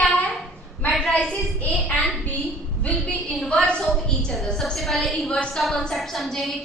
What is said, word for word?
क्या है, matrices A and B will be inverse of each other। सबसे पहले इनवर्स का कॉन्सेप्ट समझेंगे।